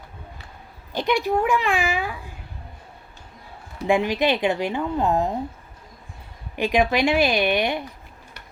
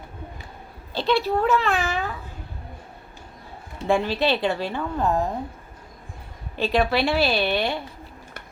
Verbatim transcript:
ఇక్కడ చూడమ్మా. ధన్విక ఎక్కడ పోయినావమ్మా? ఎక్కడ పోయినవే?